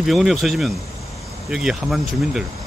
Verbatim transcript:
병원이 없어지면 여기 함안 주민들